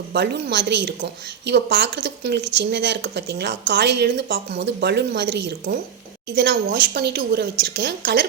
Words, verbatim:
Balloon மாதிரி இருக்கும். இவ பார்க்குறதுக்கு உங்களுக்கு சின்னதாக இருக்குது பார்த்தீங்களா, காலையிலேருந்து பார்க்கும்போது பலூன் மாதிரி இருக்கும். இதை நான் வாஷ் பண்ணிவிட்டு ஊற வச்சுருக்கேன். கலர்